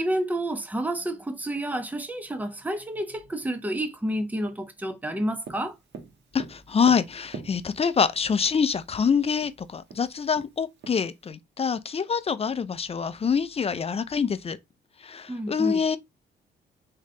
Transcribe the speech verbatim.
イベントを探すコツや初心者が最初にチェックするといいコミュニティの特徴ってありますか？はい。えー例えば、初心者歓迎とか雑談 オーケー といったキーワードがある場所は雰囲気が柔らかいんです。うんうん。運営